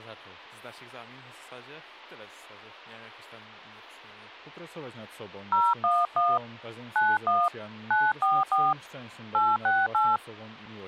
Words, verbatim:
Zaczął. Zdać egzamin w zasadzie? Tyle w zasadzie. Nie wiem, jakieś tam inne przynajmniej. Popracować nad sobą, nad swoją psychiką, radzeniem sobie z emocjami, po prostu nad swoim szczęściem, bardziej nad własną osobą i miłością.